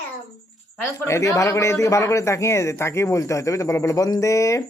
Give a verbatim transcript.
এদিকে ভালো করে এদিকে ভালো করে তাকিয়ে তাকিয়ে বলতে হয়, তবে তো বলো বলো বন্দে